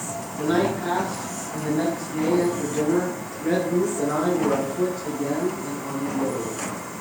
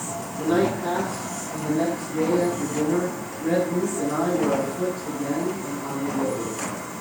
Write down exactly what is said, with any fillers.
The night passed, and the next day after dinner, Red Goose and I were afoot again and on the road.